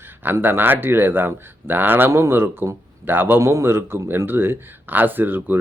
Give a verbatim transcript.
அந்த நாட்டிலே தான் தானமும் இருக்கும், தவமும் இருக்கும் என்று ஆசிரியர் கூறி